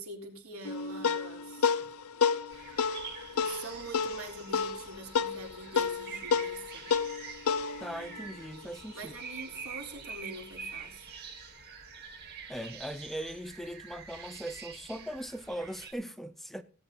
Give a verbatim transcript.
sinto que elas são muito mais objetivas com gravidez e justiça. Tá, entendi, faz sentido. Mas a minha infância também não foi fácil. É, a gente, a gente teria que marcar uma sessão só pra você falar da sua infância.